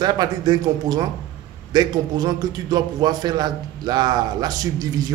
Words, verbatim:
C'est à partir d'un composant, des composants que tu dois pouvoir faire la, la, la subdivision.